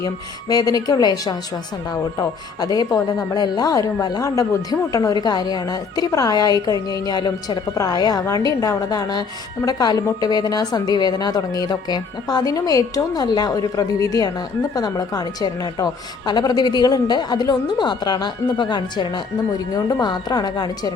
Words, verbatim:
വേദനയ്ക്കും ലേശാശ്വാസം ഉണ്ടാവും കേട്ടോ. അതേപോലെ നമ്മളെല്ലാവരും വല്ലാണ്ട് ബുദ്ധിമുട്ടുന്ന ഒരു കാര്യമാണ്. ഇത്തിരി പ്രായമായി കഴിഞ്ഞ് കഴിഞ്ഞാലും ചിലപ്പോൾ പ്രായമാവാണ്ടി ഉണ്ടാവുന്നതാണ് നമ്മുടെ കാലുമുട്ട് വേദന, സന്ധിവേദന തുടങ്ങിയതൊക്കെ. അപ്പോൾ അതിനും ഏറ്റവും നല്ല ഒരു പ്രതിവിധിയാണ് ഇന്നിപ്പോൾ നമ്മൾ കാണിച്ചു തരണം കേട്ടോ. പല പ്രതിവിധികളുണ്ട്, അതിലൊന്ന് മാത്രമാണ് ഇന്നിപ്പോൾ കാണിച്ചു തരണം. ഇന്ന് മുരിങ്ങ കൊണ്ട് മാത്രമാണ് കാണിച്ചു തരുന്നത്.